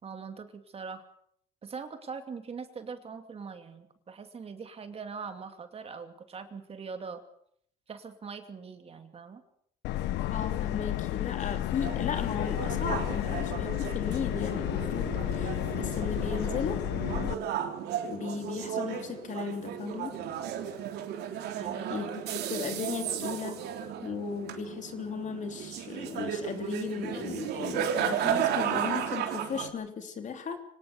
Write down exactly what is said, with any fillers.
هو منطقي بصراحة. بس انا ما كنتش عارف ان في ناس تقدر تعوم في المية، يعني كنت بحس ان دي حاجة نوعا ما خطر، او ما كنتش عارف ان في رياضة بتحصل في مية النيل، يعني فاهمة. اه فهماكي. لا في لا ما هو بيبقى صعب، مينفعش يعوموا في النيل يعني المفروض، بس اللي بينزلوا بي بيحصل نفس الكلام ده، فاهمة. بتبقى الدنيا تقيلة وبيحسوا ان هما مش مش قادرين. في ناس بتبقى ممكن بروفيشنال في السباحة